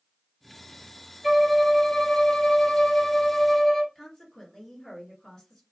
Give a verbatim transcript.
Consequently, he hurried across the